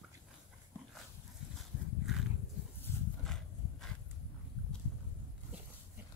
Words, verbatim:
(no speech)